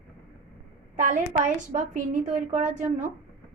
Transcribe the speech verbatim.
তালের পায়েস বা ফিরনি তৈরি করার জন্য